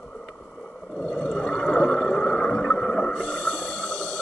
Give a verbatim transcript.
(no speech)